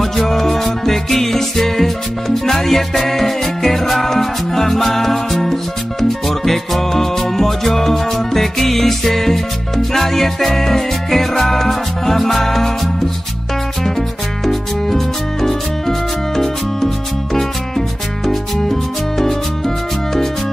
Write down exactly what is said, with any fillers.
Yo te quise, nadie te querrá jamás, porque como yo te quise, nadie te querrá jamás.